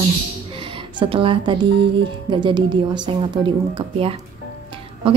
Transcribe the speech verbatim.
setelah tadi nggak jadi dioseng atau diungkep ya.